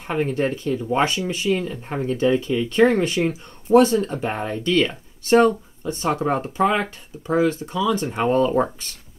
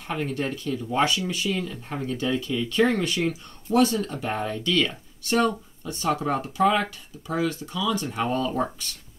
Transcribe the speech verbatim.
having a dedicated washing machine and having a dedicated curing machine wasn't a bad idea. So let's talk about the product, the pros, the cons, and how well it works.